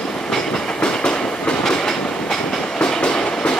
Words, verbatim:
(no speech)